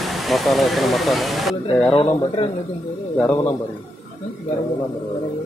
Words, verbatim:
மசாலா எத்தனை மசாலா இரவு நம்பர் இரவு நம்பர் இரவு நம்பர்